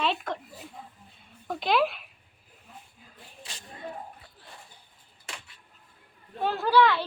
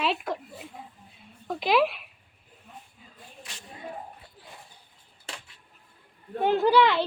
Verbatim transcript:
Like করবেন, ওকে বন্ধুরা।